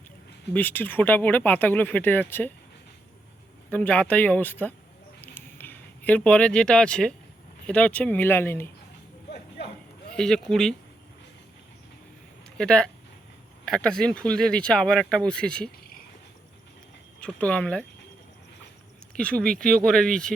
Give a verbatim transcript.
বৃষ্টির ফোঁটা পড়ে পাতাগুলো ফেটে যাচ্ছে, একদম যা তাই অবস্থা। এরপরে যেটা আছে এটা হচ্ছে মিলালিনি, এই যে কুড়ি, এটা একটা সিজন ফুল দিয়ে দিচ্ছে, আবার একটা বসিয়েছি ছোট্ট গামলায়, কিছু বিক্রিও করে দিয়েছি।